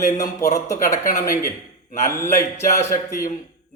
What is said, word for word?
നിന്നും പുറത്തു കടക്കണമെങ്കിൽ നല്ല ഇച്ഛാശക്തിയും